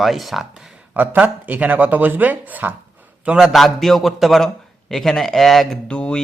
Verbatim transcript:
ছয় সাত, অর্থাৎ এখানে কত বসবে সাত। তোমরা দাগ দিয়েও করতে পারো, এখানে এক দুই